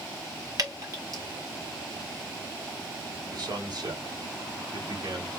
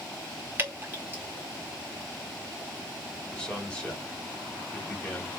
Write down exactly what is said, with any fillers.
sunset will begin.